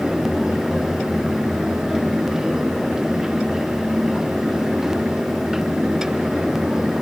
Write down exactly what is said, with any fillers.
(no speech)